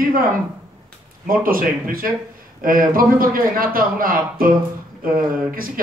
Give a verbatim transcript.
Molto semplice, eh, proprio perché è nata un'app eh, che si chiama